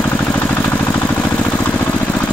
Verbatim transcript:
(no speech)